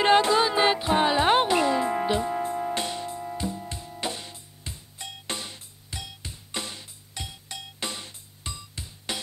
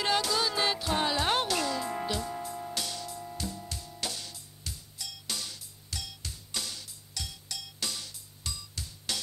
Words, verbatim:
la connaîtra la ronde.